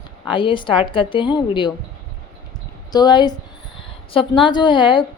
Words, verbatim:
आइए स्टार्ट करते हैं वीडियो। तो गाइस सपना जो है